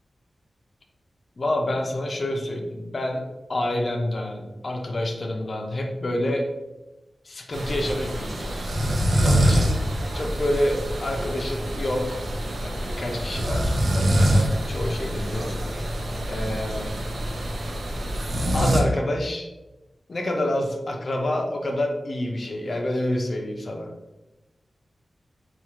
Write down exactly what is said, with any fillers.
Valla ben sana şöyle söyleyeyim. Ben ailemden, arkadaşlarımdan hep böyle sıkıntı yaşamış bir insanım. Yalnızım. Çok böyle arkadaşım yok. Yani birkaç kişi var. Onlarla çoğu şekilde. Ee, Az arkadaş, ne kadar az akraba o kadar iyi bir şey. Yani ben öyle söyleyeyim sana.